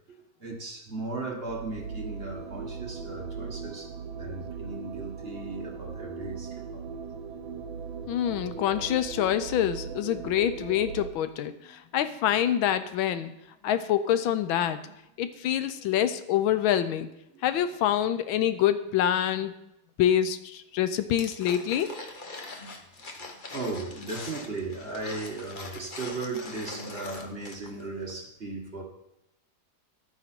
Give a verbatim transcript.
It's more about making uh, conscious uh, choices than feeling guilty about every slip up. Hmm, conscious choices is a great way to put it. I find that when I focus on that, it feels less overwhelming. Have you found any good plant based recipes lately? Oh, definitely. I uh, discovered this uh, amazing recipe for